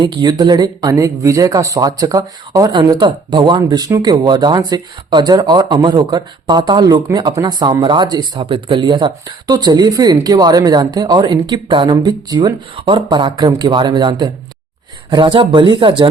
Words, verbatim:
एक युद्ध लड़े, अनेक विजय का स्वाद चखा और अंततः भगवान विष्णु के वरदान से अजर और अमर होकर पाताल लोक में अपना साम्राज्य स्थापित कर लिया था। तो चलिए फिर इनके बारे में जानते हैं और इनकी प्रारंभिक जीवन और पराक्रम के बारे में जानते हैं। राजा बलि का जन्म